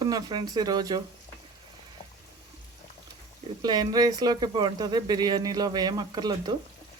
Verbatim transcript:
నా ఫ్రెండ్స్ ఈరోజు ఇది ప్లెయిన్ రైస్లోకి బాగుంటుంది, బిర్యానీలో వేయం అక్కర్లేదు.